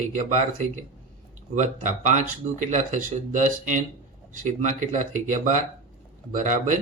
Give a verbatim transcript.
થઈ ગયા બાર થઈ ગયા, વત્તા પાંચ દુ કેટલા થશે દસ એન, છેદમાં કેટલા થઈ ગયા બાર, બરાબર